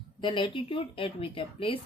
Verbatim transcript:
The latitude at which a place